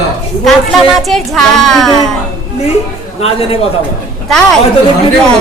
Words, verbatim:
কাতলা মাছের ঝাল না জেনে কথা বলে তাই